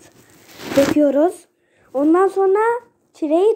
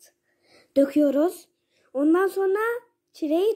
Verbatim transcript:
döküyoruz. Ondan sonra çileği